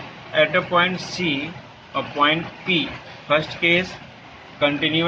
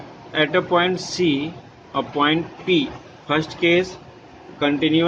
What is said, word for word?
At a point C or point P, first case, continuous